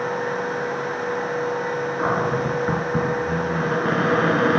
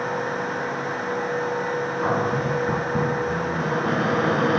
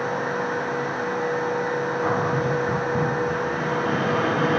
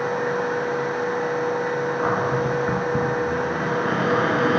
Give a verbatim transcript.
(no speech)